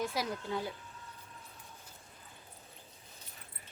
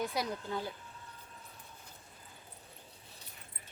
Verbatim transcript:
వేసాను విత్తనాలు.